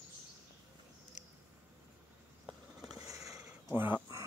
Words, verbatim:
Voilà.